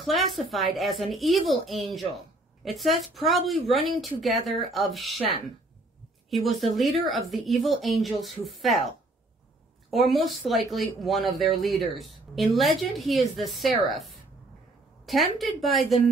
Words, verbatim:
classified as an evil angel. It says probably running together of Shem. He was the leader of the evil angels who fell, or most likely one of their leaders. In legend, he is the seraph. Tempted by the